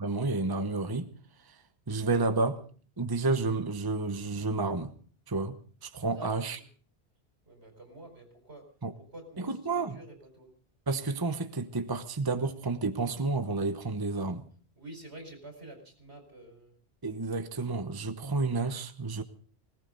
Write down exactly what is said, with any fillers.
Vraiment, il y a une armurerie. Je vais là-bas. Déjà, je, je, je m'arme, tu vois. Je prends Ah, hache. oui, bah comme moi, mais pourquoi, Bon. pourquoi moi si tu veux Écoute-moi! et pas toi? Parce que toi, en fait, t'es, t'es parti d'abord prendre tes pansements avant d'aller prendre des armes. Oui, c'est vrai que j'ai pas fait la petite map. euh, Exactement. Je prends une hache, je